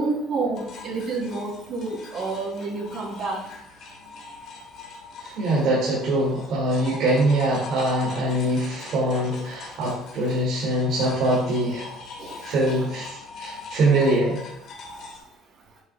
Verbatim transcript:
home a little more too uh, when you come back. Yeah, that's a true. Uh, you can hear uh, any phone appreciations of the film familiar.